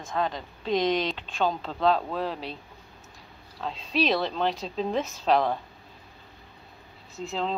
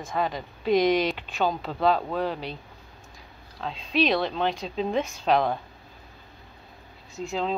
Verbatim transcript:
has had a big chomp of that wormy. I feel it might have been this fella, because he's the only